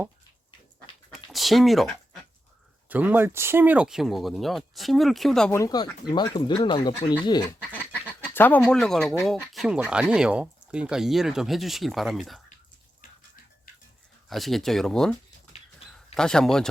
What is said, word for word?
취미로, 정말 취미로 키운 거거든요. 취미를 키우다 보니까 이만큼 늘어난 것 뿐이지 잡아먹으려고 키운 건 아니에요. 그러니까 이해를 좀 해주시길 바랍니다. 아시겠죠, 여러분? 다시 한번